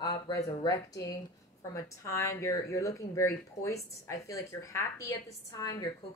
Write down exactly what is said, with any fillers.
of resurrecting from a time. You're, you're looking very poised. I feel like you're happy at this time. You're